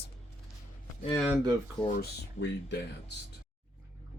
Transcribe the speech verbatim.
And of course, we danced.